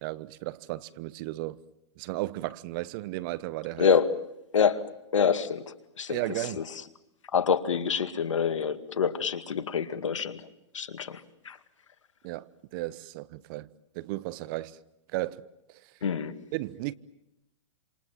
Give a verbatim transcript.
ja gut, ich bin achtundzwanzig, bin mit Sido so, ist man aufgewachsen, weißt du, in dem Alter war der halt. Ja, ja, ja, stimmt. stimmt. Ja, das, das hat auch die Geschichte, die Rap-Geschichte geprägt in Deutschland. Stimmt schon. Ja, der ist auf jeden Fall, der gut was erreicht. Geiler Typ. Hm. Bin, Nick.